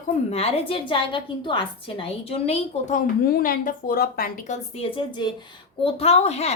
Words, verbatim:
এরকম ম্যারেজের জায়গা কিন্তু আসছে না, এই জন্যেই কোথাও moon and the four of pentacles দিয়েছে যে কোথাও হ্যাঁ